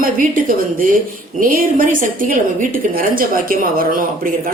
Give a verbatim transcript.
நம்ம வீட்டுக்கு வந்து நேர்மறை சக்திகள் நம்ம வீட்டுக்கு நிறைஞ்ச பாக்கியமா வரணும் அப்படிங்கிற